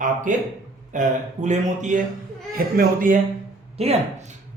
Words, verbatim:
आपके कूले में होती है, हिप में होती है, ठीक है।